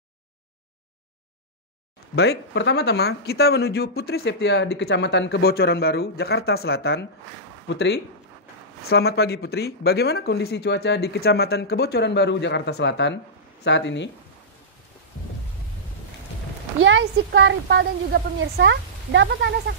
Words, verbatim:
Baik, pertama-tama kita menuju Putri Septia di Kecamatan Kebocoran Baru, Jakarta Selatan. Putri, selamat pagi Putri. Bagaimana kondisi cuaca di Kecamatan Kebocoran Baru, Jakarta Selatan saat ini? Ya, Istiqlal, Ripal, dan juga pemirsa, dapat Anda saksikan